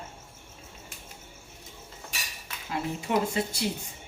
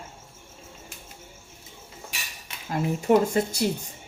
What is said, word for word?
आणि थोडंसं चीज.